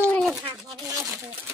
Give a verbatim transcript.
Have a nice day.